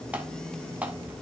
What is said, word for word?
(no speech)